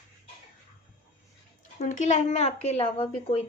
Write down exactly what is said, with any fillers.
उनकी लाइफ में आपके अलावा भी कोई